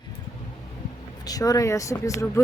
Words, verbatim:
Вчора я собі зробила